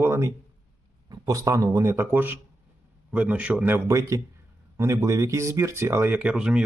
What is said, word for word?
задоволений. По стану вони також видно, що не вбиті. Вони були в якійсь збірці, але, як я розумію,